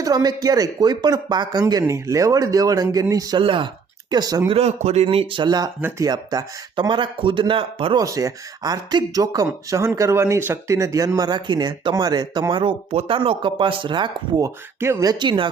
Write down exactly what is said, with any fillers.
મિત્રો અમે ક્યારેય કોઈ પણ પાક અંગેની લેવડ દેવડ અંગેની સલાહ કે સંગ્રહખોરીની સલાહ નથી આપતા. તમારા ખુદના ભરોસે આર્થિક જોખમ સહન કરવાની શક્તિને ધ્યાનમાં રાખીને તમારે તમારો પોતાનો કપાસ રાખવો કે વેચી નાખવો